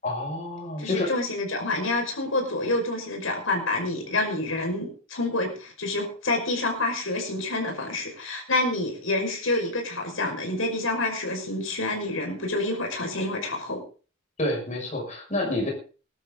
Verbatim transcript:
哦，就是就是重心的转换，你要通过左右重心的转换，把你让你人通过就是在地上画蛇形圈的方式。那你人是只有一个朝向的，你在地上画蛇形圈，你人不就一会儿朝前一会儿朝后。对，没错。那你的